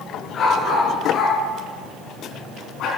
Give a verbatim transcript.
(no speech)